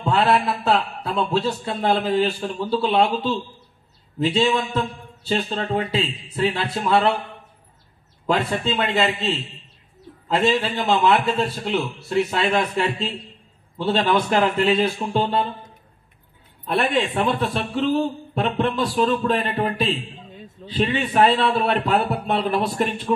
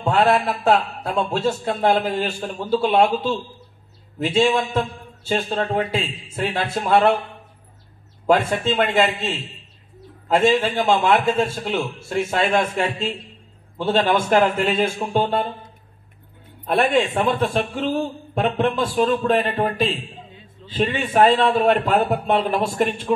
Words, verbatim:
భారాన్నంతా తమ భుజస్కంధాల మీద వేసుకుని ముందుకు లాగుతూ విజయవంతం చేస్తున్నటువంటి శ్రీ నరసింహారావు వారి సతీమణి గారికి, అదేవిధంగా మా మార్గదర్శకులు శ్రీ సాయిదాస్ గారికి ముందుగా నమస్కారాలు తెలియజేసుకుంటూ ఉన్నాను. అలాగే సమర్థ సద్గురువు పరబ్రహ్మ స్వరూపుడు అయినటువంటి షిరిడి సాయినాథుల వారి పాదపద్మాలకు నమస్కరించుకుంటూ